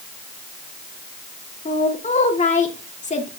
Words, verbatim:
Oh, all right, said